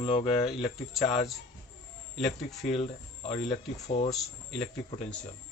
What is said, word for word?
हम लोग electric charge, electric field और इलेक्ट्रिक फोर्स, इलेक्ट्रिक पोटेंशियल